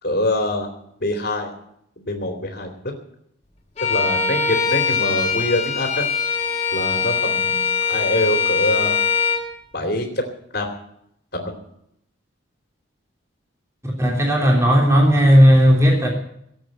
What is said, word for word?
cỡ uh, B hai, B một, B hai tiếng Đức. Tức là nếu dịch nếu như mà quy ra tiếng Anh á là nó tầm ai eo cỡ uh, bảy chấm năm tầm đó. Cái đó là nói nói nghe viết thật.